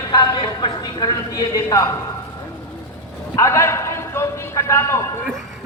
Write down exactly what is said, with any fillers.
का स्पष्टीकरण दिए देता। अगर तुम चौकी कटा लो